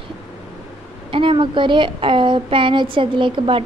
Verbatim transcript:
ഇനി നമുക്കൊരു പാൻ വെച്ച് അതിലേക്ക് ബട്ടർ